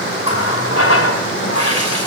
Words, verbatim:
(no speech)